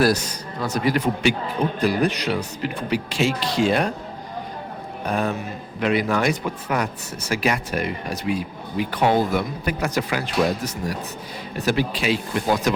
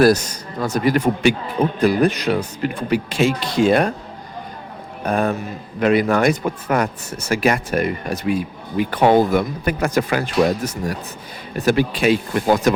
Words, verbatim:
This that's a beautiful big, oh delicious, beautiful big cake here. Um, very nice. What's that? It's a gâteau, as we, we call them. I think that's a French word, isn't it? It's a big cake with lots of